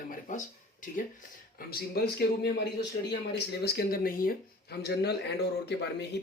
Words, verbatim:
हमारे पास, ठीक है। हम सिंबल्स के रूप में हमारी जो स्टडी है हमारे सिलेबस के अंदर नहीं है, हम जनरल एंड और और के बारे में ही